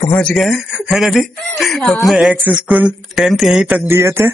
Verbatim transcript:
पहुंच गए है ना दी, अपने एक्स स्कूल टेंथ यहीं तक दिए थे।